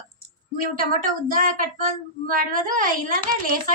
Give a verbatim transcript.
ನೀವು ಟೊಮೆಟೊ ಉದ್ದ ಕಟ್ಕೊಂಡು ಮಾಡುವುದು ಇಲ್ಲಾಂದ್ರೆ ಲೇಸ